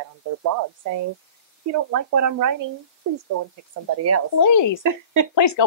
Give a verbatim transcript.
on their blog saying, if you don't like what I'm writing, please go and pick somebody else. Please, please go